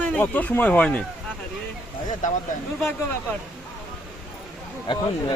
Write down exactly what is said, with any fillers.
কত সময় হয়নি, দুর্ভাগ্য ব্যাপার এখন।